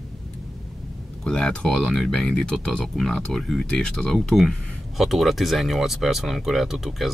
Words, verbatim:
Akkor lehet hallani, hogy beindította az akkumulátor hűtést az autó. hat óra tizennyolc perc van, amikor el tudtuk